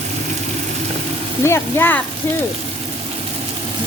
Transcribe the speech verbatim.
เรียกยากชื่อ